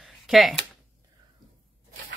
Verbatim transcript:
Okay.